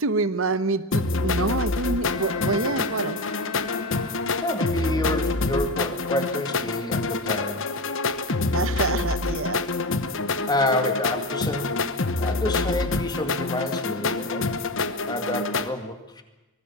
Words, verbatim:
To remind me to... No, I don't need... Well, well yeah, what? Probably your, your breakfast, tea, and good time. Yeah. Uh, with the person, uh, this side usually reminds me uh, that